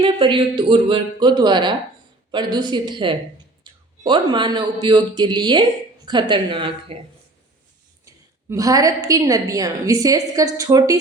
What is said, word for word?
प्रयुक्त उर्वरकों द्वारा प्रदूषित है और मानव उपयोग के लिए खतरनाक है। भारत की नदियाँ विशेषकर छोटी